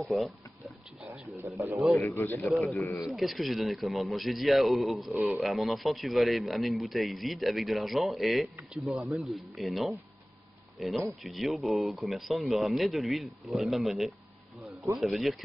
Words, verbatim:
Quoi? Qu'est-ce que j'ai donné comme ordre? Moi j'ai dit à, au, au, à mon enfant, tu vas aller amener une bouteille vide avec de l'argent et... Tu me ramènes de l'huile. Et non. Et non, tu dis au, au commerçant de me ramener de l'huile voilà. Et ma monnaie. Voilà. Quoi? Ça veut dire que